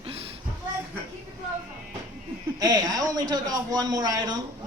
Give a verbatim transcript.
Hey, I only took off one more item.